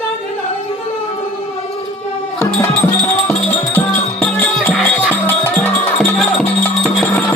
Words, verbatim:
(no speech)